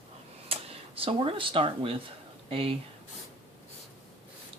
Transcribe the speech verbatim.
So we're going to start with a